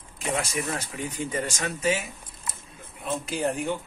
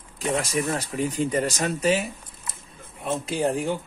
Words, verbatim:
que va a ser una experiencia interesante, aunque ya digo